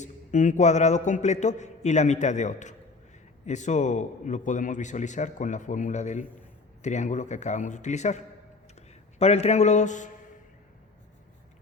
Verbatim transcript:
un cuadrado completo y la mitad de otro. Eso lo podemos visualizar con la fórmula del triángulo que acabamos de utilizar. Para el triángulo dos,